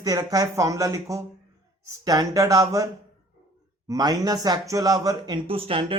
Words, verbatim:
दे रखा है, फॉर्मूला लिखो, standard our minus actual our into standard